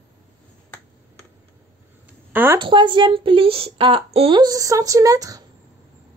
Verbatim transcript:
Un troisième pli à onze centimètres.